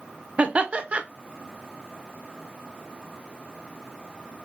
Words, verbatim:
(no speech)